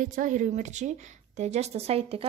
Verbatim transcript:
हिरवी मिरची ते जास्त साहित्य